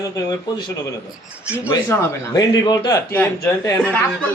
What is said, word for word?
position হবে না তো কি পজিশন হবে না ভেন্ডি বলটা টিএম জয়েন্টে